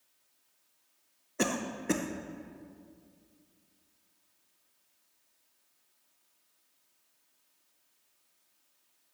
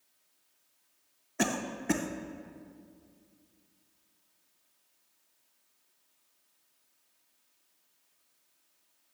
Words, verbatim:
(no speech)